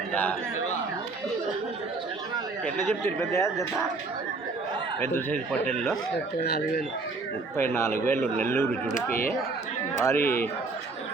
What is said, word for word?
ఎట్లా చెప్తారు పెద్ద జత పెద్ద సైజు పొట్టెల్లో ముప్పై నాలుగు వేలు నెల్లూరు జుడిపి వారి